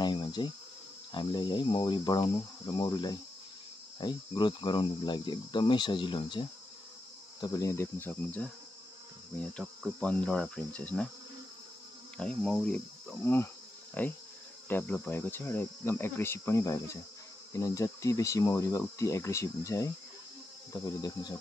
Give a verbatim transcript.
टाइममा चाहिँ हामीलाई है मौरी बढाउनु र मौरीलाई है ग्रोथ गराउनुको लागि चाहिँ एकदमै सजिलो हुन्छ। तपाईले यहाँ देख्न सक्नुहुन्छ, यहाँ टक्कै पन्ध्रवटा फ्रेम छ यसमा है। मौरी एकदम है डेभलप भएको छ र एकदम एग्रेसिभ पनि भएको छ, किनभने जति बेसी मौरी भयो उति एग्रेसिभ हुन्छ है। तपाईले देख्न सक्नुहुन्छ